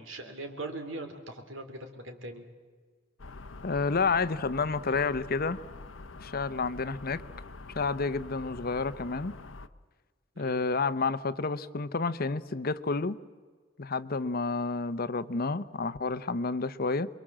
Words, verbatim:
الشقة اللي هي في جاردن دي، ولا انتوا كنتوا حاطينه قبل كده في مكان تاني؟ أه لا عادي، خدناه المطرية قبل كده. الشقة اللي عندنا هناك شقة عادية جدا وصغيرة كمان. أه قعد معانا فترة، بس كنا طبعا شايلين السجاد كله لحد ما دربناه على حوار الحمام ده شوية.